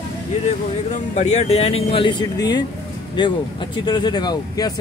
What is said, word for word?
ये देखो एकदम बढ़िया डिजाइनिंग वाली सीट दी है। देखो अच्छी तरह से दिखाओ क्या